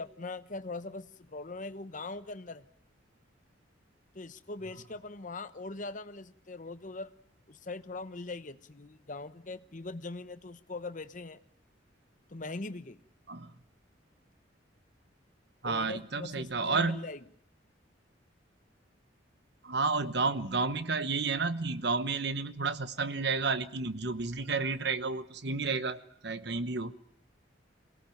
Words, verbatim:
अपना क्या थोड़ा सा बस प्रॉब्लम है कि वो गांव के अंदर है, तो इसको बेच के अपन वहाँ और ज्यादा में ले सकते हैं। रोड के उधर उस साइड थोड़ा मिल जाएगी अच्छी, क्योंकि गांव के क्या पीवत जमीन है, तो उसको अगर बेचेंगे तो महंगी बिकेगी। हाँ एकदम सही कहा। और हाँ, और गांव गांव में का यही है ना कि गांव में लेने में थोड़ा सस्ता मिल जाएगा, लेकिन जो बिजली का रेट रहेगा वो तो सेम ही रहेगा चाहे कहीं भी हो।